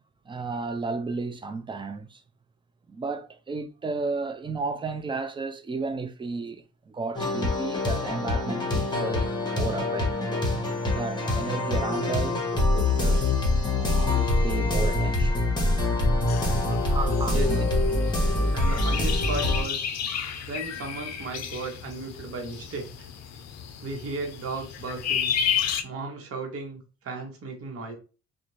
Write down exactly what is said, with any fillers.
uh, lullaby sometimes, but it uh, in offline classes, even if we got sleepy, the environment keeps us more awake. That energy around us pushes us uh, pay more attention. Yes. And the funniest part was when someone's mic got unmuted by mistake. We heard dogs barking, mom shouting, fans making noise.